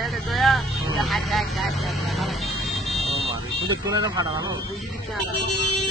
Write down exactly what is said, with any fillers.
Udah kulitnya pada lalu.